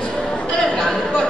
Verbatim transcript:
Allora,